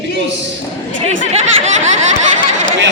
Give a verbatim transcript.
Because